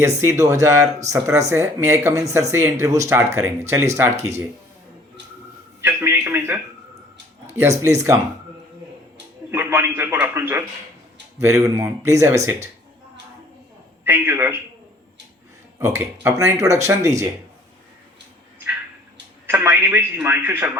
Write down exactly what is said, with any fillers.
SC दो हज़ार सत्रह से है। मे आई कम इन सर से इंटरव्यू स्टार्ट करेंगे। चलिए स्टार्ट कीजिए। Yes, may I come in sir? Yes, please come. Good morning sir, good afternoon sir. Very good morning, please have a seat. Thank you sir. Okay, अपना इंट्रोडक्शन दीजिए। Sir, my name is Himanshu Sharma.